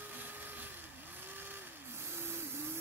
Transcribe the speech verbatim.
(no speech)